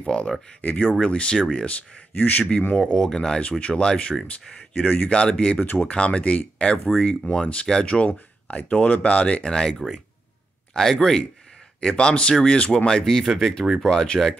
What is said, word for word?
Father, if you're really serious, you should be more organized with your live streams. You know, you got to be able to accommodate everyone's schedule. I thought about it and I agree. I agree. If I'm serious with my V for Victory project,